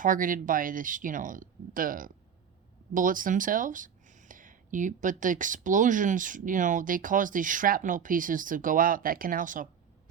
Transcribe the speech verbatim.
targeted by this, you know, the bullets themselves. You, but the explosions, you know, they cause these shrapnel pieces to go out that can also